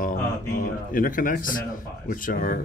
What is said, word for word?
um, uh, the uh, interconnects, which are